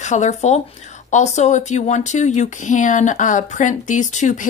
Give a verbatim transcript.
colorful. Also, if you want to, you can uh, print these two pages